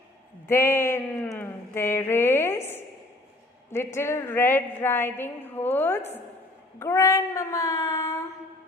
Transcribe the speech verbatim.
Then there is Little Red Riding Hood's grandmama.